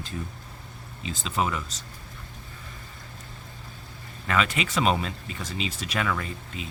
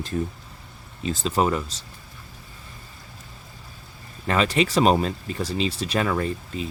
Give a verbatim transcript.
to use the photos. Now it takes a moment because it needs to generate the